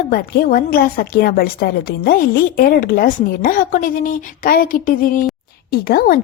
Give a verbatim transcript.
ಬಾತ್ಗೆ ಒಂದ್ ಗ್ಲಾಸ್ ಅಕ್ಕಿನ ಬಳಸ್ತಾ ಇರೋದ್ರಿಂದ ಇಲ್ಲಿ ಎರಡ್ ಗ್ಲಾಸ್ ನೀರ್ನ ಹಾಕೊಂಡಿದೀನಿ, ಕಾಯಕ್ಕಿಟ್ಟಿದೀನಿ. ಈಗ ಒಂದ್